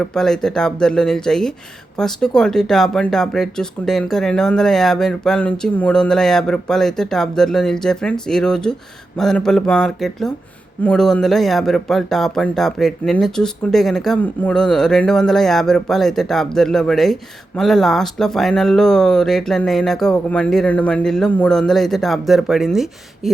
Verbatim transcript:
రూపాయలు అయితే టాప్ ధరలో నిలిచాయి. First quality top and top rate చూసుకుంటే ఇంకా రెండు వందల యాభై రూపాయల నుంచి మూడు వందల యాభై రూపాయలు అయితే టాప్ ధరలో నిలిచాయి ఫ్రెండ్స్. ఈరోజు మదనపల్లి మార్కెట్లో మూడు వందల యాభై రూపాయలు టాప్ అండ్ టాప్ రేట్. నిన్న చూసుకుంటే కనుక మూడు రెండు వందల యాభై రూపాయలు అయితే టాప్ ధరలో పడాయి. మళ్ళీ లాస్ట్లో ఫైనల్లో రేట్లన్నీ అయినాక ఒక మండి రెండు మండీల్లో మూడు వందలు అయితే టాప్ ధర పడింది.